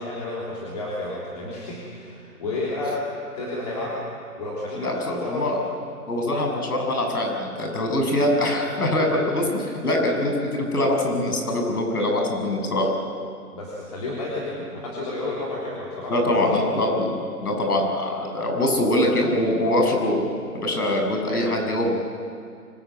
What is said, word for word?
لأ بصراحة هو هو بصراحة ما كنتش باعرف ألعب فعلًا، يعني أنت أنت بتقول فيها أنا كنت بُص لأ كان في ناس كتير بتلعب أحسن منّي، صحابي كلّهم كانوا بيلعبوا أحسن منّي بصراحة. بس خلّيهم بقى تانيين، ما حدش يقدر يقول إن هُم كانوا لأ بصراحة. طبعًا، لأ لأ لأ طبعًا ده بُص وباقول لك إيه وما باقفش جون، يا باشا كنت أي حد يقوم